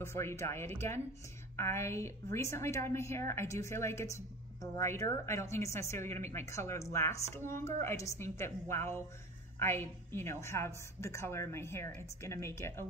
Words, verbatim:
before you dye it again. I recently dyed my hair. I do feel like it's brighter. I don't think it's necessarily going to make my color last longer. I just think that while I, you know, have the color in my hair, it's going to make it a